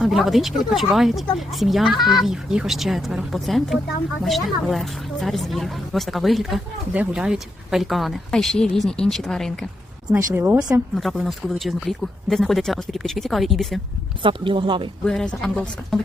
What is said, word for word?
Біля водички відпочивають сім'я львів. Їх аж четверо по центру. Бачите, лев, цар звірів. Ось така виглядка, де гуляють пелікани. А ще різні інші тваринки. Знайшли лося, натрапили на ось таку величезну клітку, де знаходяться ось такі птички цікаві, ібіси. Сап білоглавий, береза англовська.